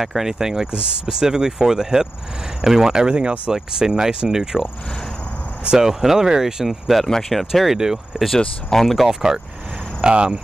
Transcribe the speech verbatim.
or anything. Like, this is specifically for the hip, and we want everything else to like stay nice and neutral. So another variation that I'm actually gonna have Terry do is just on the golf cart. Um,